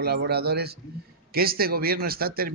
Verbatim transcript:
colaboradores que este gobierno está terminando